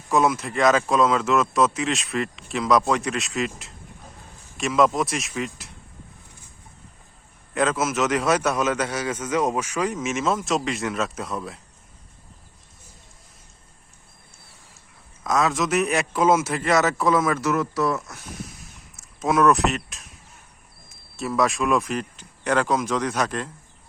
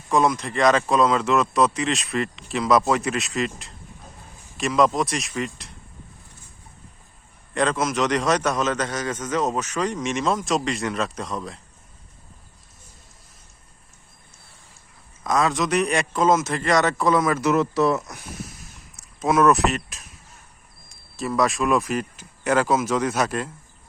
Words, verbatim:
কলম থেকে আরেক কলমের দূরত্ব তিরিশ ফিট কিংবা পঁয়ত্রিশ ফিট কিংবা পঁচিশ ফিট এরকম যদি হয় তাহলে দেখা গেছে যে অবশ্যই মিনিমাম চব্বিশ দিন রাখতে হবে। আর যদি এক কলম থেকে আরেক কলমের দূরত্ব পনেরো ফিট কিংবা ষোলো ফিট এরকম যদি থাকে